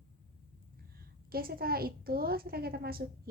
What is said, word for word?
Oke, setelah itu setelah kita masukin